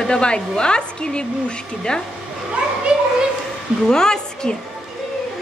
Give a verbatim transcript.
Давай глазки лягушки, да? Глазки.